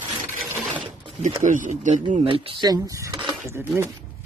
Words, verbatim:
because it didn't make sense. It didn't